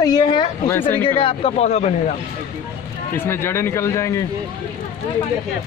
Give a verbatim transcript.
ये है उसी तरीके का आपका पौधा बनेगा। इसमें जड़ें निकल जाएंगे।